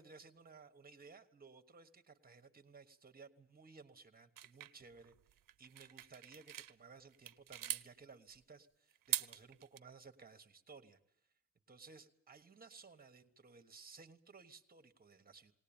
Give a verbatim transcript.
vendría siendo una, una idea. Lo otro es que Cartagena tiene una historia muy emocionante, muy chévere, y me gustaría que te tomaras el tiempo también, ya que la visitas, de conocer un poco más acerca de su historia. Entonces, hay una zona dentro del centro histórico de la ciudad